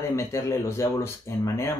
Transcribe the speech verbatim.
de meterle los diablos en manera